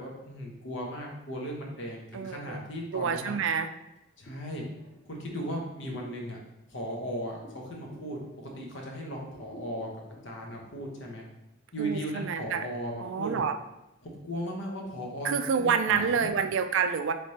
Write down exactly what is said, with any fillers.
แบบ อื้อฮือ กลัวมาก กลัวเรื่องมันแดงถเึงขออ นาดที่กลตัวอนนั้นน่ะ ใช่ไหม? ใช่ คุณคิดดูว่ามีวันหนึ่งอะ ผอ. อะเขาขึ้นมาพูด ปกติเขาจะให้รอง ผอ. กับอาจารย์อะพูด ใช่ไหม อพยูู่ดดี ๆ วดัใัชน่น ไหม? ผอ. แต่ ออ๋อ มาพูด เหรอ? ผมกลัวมาก ๆ ว่า ผอ. คือ จะมคืาอวันนเรียกผันเลย ม วันเดียวกัน หรือว่า